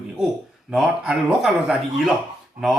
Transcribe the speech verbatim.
นี่โอ้เนาะอันล็อกอันเราจะดีอีหรอเนาะ